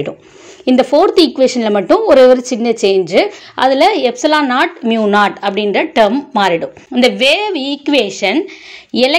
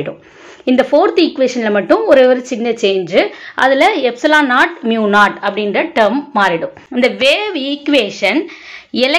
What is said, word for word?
இந்த fourth ஈக்குவேஷனில் மட்டும் ஒரு ஒரு சின்ன சேஞ்சு, அதில் எப்சிலான் நாட் மியூ நாட் அப்படின்ற டேர்ம் மாறிடும். இந்த வேவ் ஈக்குவேஷன்